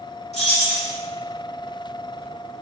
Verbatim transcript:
(no speech)